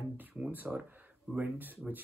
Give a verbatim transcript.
dunes or winds which